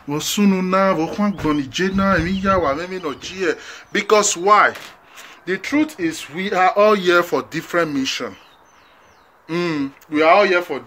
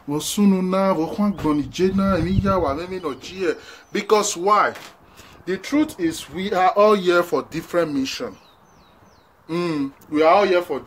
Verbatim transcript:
Wasunu na wakwan goni jena emi ya wa memi no jie. Because why? The truth is we are all here for different mission. Mm, we are all here for